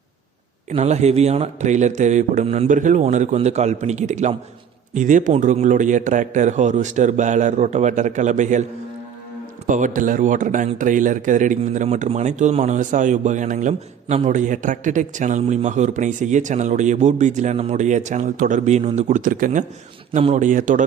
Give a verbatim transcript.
நல்லா ஹெவியான ட்ரெய்லர் தேவைப்படும் நண்பர்கள் ஓனருக்கு வந்து கால் பண்ணி கேட்டுக்கலாம். இதே போன்று உங்களுடைய tractor, harvester, baler, rotavator, கலப்பைகள், power tiller, water tank, trailer, கதிரடிங் மிந்திரம் மற்றும் அனைத்து விதமான விவசாய உபகரணங்களும் நம்மளுடைய டிராக்டர் டெக் சேனல் மூலியமாக விற்பனை செய்ய சேனலுடைய போட் பேஜில் நம்மளுடைய சேனல் தொடர்பு எண் வந்து கொடுத்துருக்கங்க. நம்மளுடைய தொடர்